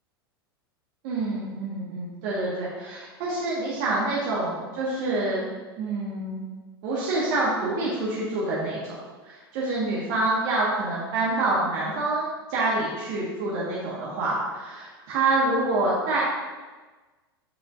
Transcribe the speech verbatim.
嗯嗯嗯，对对对。但是你想那种就是，嗯，不是像独立出去住的那种，就是女方要可能搬到男方家里去住的那种的话，他如果带